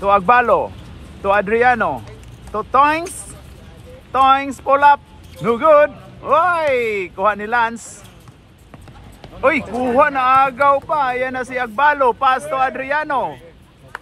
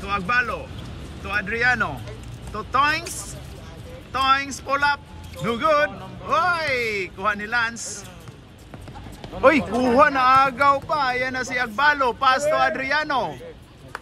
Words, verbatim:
to Agbalo, to Adriano, to Toings. Toings, pull up. No good. Oy, kuha ni Lance. Uy, kuha na agaw pa. Yan na si Agbalo. Pass to Adriano.